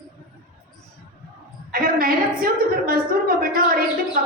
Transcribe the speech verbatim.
अगर मेहनत से हो तो फिर मजदूर को बैठा और एक दिन